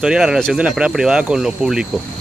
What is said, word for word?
La relación de la empresa privada con lo público.